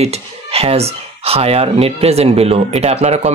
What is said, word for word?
it has higher net present value এটা আপনারা